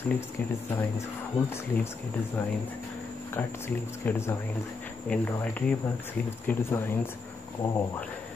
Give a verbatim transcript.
sleeves के designs, full sleeves के designs, cut sleeves के डिज़ाइंस, एम्ब्रॉयडरी वर्क स्लीव्स के डिज़ाइंस और